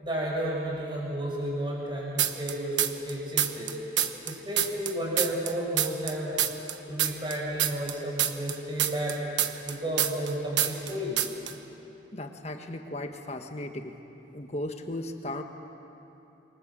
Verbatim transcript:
The idea of meeting a host remote can be scary if it existed. It makes me wonder how hosts have to be friendly or someone will stay back because of the company stories. That's actually quite fascinating. Ghost who's calm